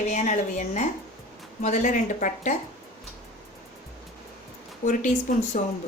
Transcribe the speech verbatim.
தேவையான அளவு எண்ணெய், முதல்ல ரெண்டு பட்டை, ஒரு டீஸ்பூன் சோம்பு,